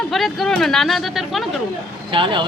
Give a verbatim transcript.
ફરિયાદ કરવાનો નાના હતા ત્યારે કોને કરવું ચાલે